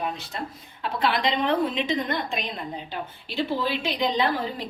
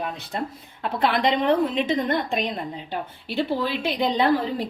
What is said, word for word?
ഇഷ്ടം. അപ്പോൾ കാന്താരിമുളക് മുന്നിട്ട് നിന്ന് അത്രയും നല്ല കേട്ടോ. ഇത് പോയിട്ട് ഇതെല്ലാം ഒരു